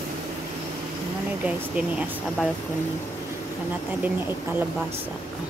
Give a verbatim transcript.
Ano guys, din as a balcony. Kanata din niya ikalabasa.